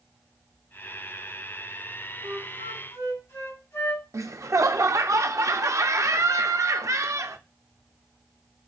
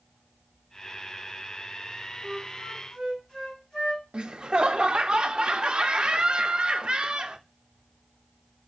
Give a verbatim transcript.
(no speech)